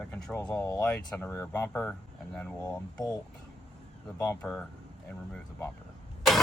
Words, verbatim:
That controls all the lights on the rear bumper, and then we'll unbolt the bumper and remove the bumper.